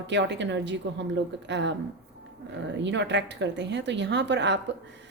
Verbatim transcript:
chaotic energy को हम लोग यू नो अट्रैक्ट करते हैं। तो यहाँ पर आप